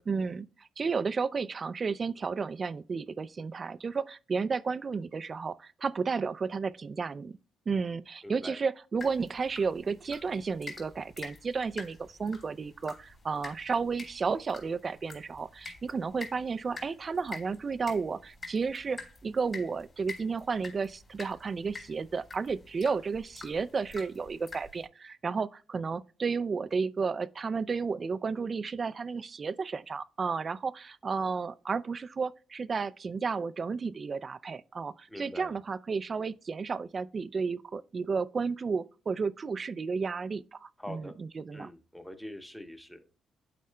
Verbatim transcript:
嗯，其实有的时候可以尝试着先调整一下你自己的一个心态，就是说别人在关注你的时候，他不代表说他在评价你。嗯，尤其明白。是如果你开始有一个阶段性的一个改变，阶段性的一个风格的一个呃稍微小小的一个改变的时候，你可能会发现说，哎，他们好像注意到我其实是一个我这个今天换了一个特别好看的一个鞋子，而且只有这个鞋子是有一个改变，然后可能对于我的一个呃，他们对于我的一个关注力是在他那个鞋子身上，嗯，然后嗯，而不是说是在评价我整体的一个搭配，嗯，所以明白。这样的话可以稍微减少一下自己对一个一个关注或者说注视的一个压力吧，嗯，好的。你觉得呢？嗯，我会继续试一试。